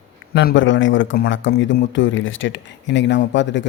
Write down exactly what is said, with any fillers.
நண்பர்கள் அனைவருக்கும் வணக்கம். இது முத்து ரியல் எஸ்டேட். இன்றைக்கி நாம் பார்த்துட்டு